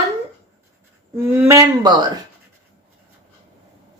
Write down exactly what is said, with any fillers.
member